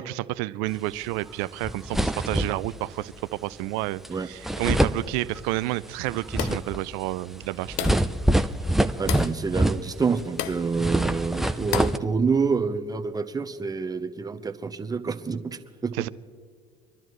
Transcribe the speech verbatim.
Le plus sympa c'est de louer une voiture et puis après comme ça on peut partager la route, parfois c'est toi, parfois c'est moi. Et... ouais. Quand on est pas bloqué, parce qu'honnêtement on est très bloqué si on n'a pas de voiture euh, là-bas je pense. Ouais, c'est la longue distance, donc euh, pour, pour nous, une heure de voiture c'est l'équivalent de quatre heures chez eux quoi.